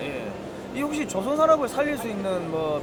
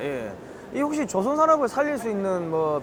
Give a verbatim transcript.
예. 이 혹시 조선산업을 살릴 수 있는 뭐